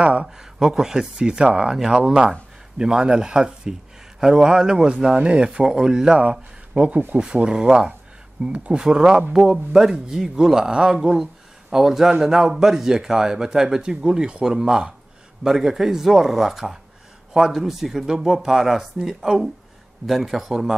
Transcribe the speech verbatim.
وكو حسيتا يعني هلنان بمعنى الحث هروها لوزنانه فعلا وكو كفرا كفرا بو برجي قلا ها قل اول جال لناو برجي كاية بتايبتي قلي خرما برجكي زور رقا خوا دروسي كردو بو باراستني او دنك خرما